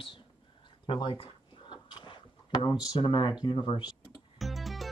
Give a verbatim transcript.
They're like their own cinematic universe.